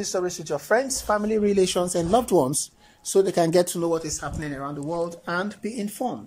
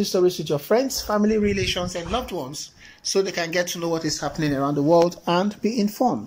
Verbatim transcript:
stories with your friends, family, relations, and loved ones so they can get to know what is happening around the world and be informed.